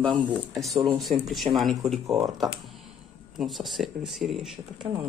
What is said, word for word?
bambù è solo un semplice manico di corda, non so se si riesce perché non